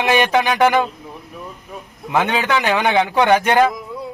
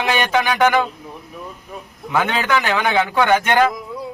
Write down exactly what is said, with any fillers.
చేస్తానంటాను మందు పెడతాను ఏమన్నా కనుక్కో రాజ్యరా